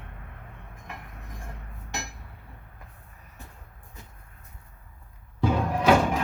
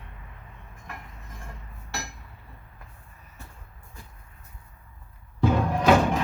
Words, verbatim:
(no speech)